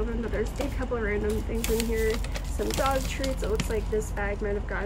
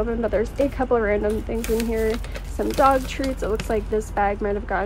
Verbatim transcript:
But there's a couple of random things in here. Some dog treats. It looks like this bag might have gotten